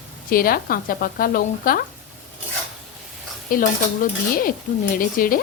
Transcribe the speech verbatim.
চেরা কাঁচা পাকা লঙ্কা, এই লঙ্কাগুলো দিয়ে একটু নেড়ে চেড়ে